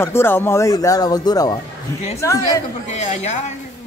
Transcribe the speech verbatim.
Factura, vamos a ver, le da la factura, va. ¿Qué es cierto? Porque allá